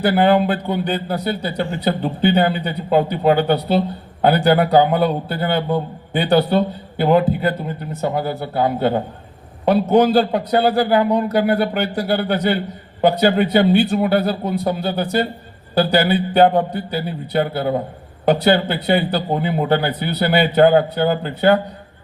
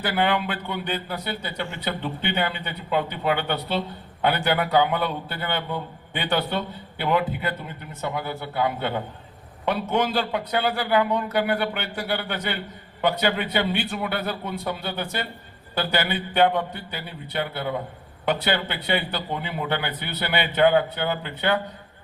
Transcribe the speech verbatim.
नावामुंबईत कोण देत नसेल त्याच्यापेक्षा दुपटीने आम्ही त्याची पावती पाडत असतो आणि त्यांना कामाला उत्तेजना देत असतो की बाबा ठीक आहे तुम्ही तुम्ही समाजाचं काम करा. पण कोण जर पक्षाला जर नामोहन करण्याचा प्रयत्न करत असेल, पक्षापेक्षा मीच मोठा जर कोण समजत असेल तर त्यांनी त्या बाबतीत त्यांनी विचार करावा. पक्षापेक्षा इथं कोणी मोठा नाही. शिवसेना या चार अक्षरापेक्षा